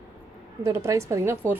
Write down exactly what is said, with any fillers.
இதோட ப்ரைஸ் பார்த்திங்கன்னா ஃபோர்